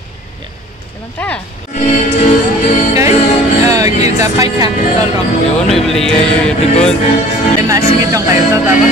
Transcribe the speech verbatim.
Sebentar. Okay. Uh, kita pakai. Tolong. Yun, ibili. Yun, yun. Nasi kita kayo. Tama.